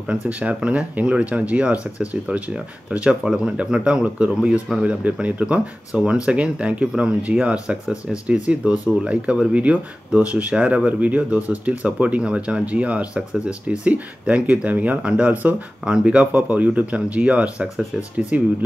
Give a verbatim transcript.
ஃப்ரெண்ட்ஸுக்கு ஷேர் பண்ணுங்கள். எங்களுடைய சேனல் ஜிஆர் சக்ஸஸ் தொடர்ச்சி தொடர்ச்சியாக ஃபாலோ பண்ண டெஃபினட்டாக உங்களுக்கு ரொம்ப யூஸ்ஃபுல்லான வீடியோ அப்டேட் பண்ணிட்டு இருக்கோம். So once again thank you from GR success STC. Those who like our video, those who share our video, those who still supporting our channel G R Success S T C. Thank you, thank you all. And also on behalf of our YouTube channel G R Success S T C, we would